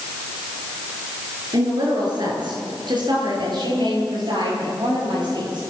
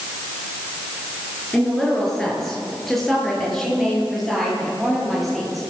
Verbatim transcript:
In the literal sense, discovered that she may reside in one of my seats,